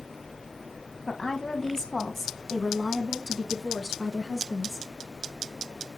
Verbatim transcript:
For either of these faults, they were liable to be divorced by their husbands.